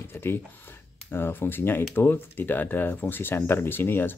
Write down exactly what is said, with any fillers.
Jadi e, fungsinya itu tidak ada fungsi center di sini ya.